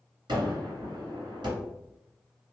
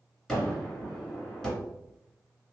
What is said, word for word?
(no speech)